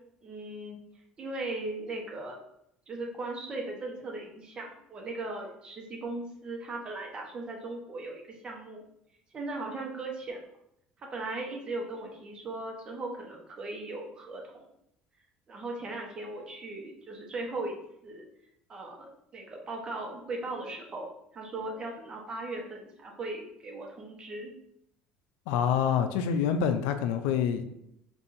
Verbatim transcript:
嗯，因为那个就是关税的政策的影响，我那个实习公司它本来打算在中国有一个项目，现在好像搁浅了。他本来一直有跟我提说之后可能可以有合同，然后前两天我去就是最后一次呃那个报告汇报的时候，他说要等到八月份才会给我通知。啊，就是原本他可能会